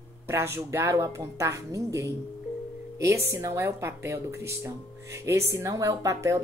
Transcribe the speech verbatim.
para julgar ou apontar ninguém. Esse não é o papel do cristão. Esse não é o papel